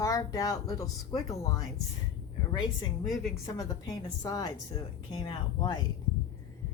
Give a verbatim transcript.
carved out little squiggle lines, erasing, moving some of the paint aside so it came out white.